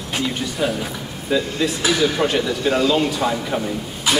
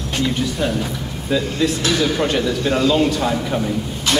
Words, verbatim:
you just heard, that this is a project that's been a long time coming.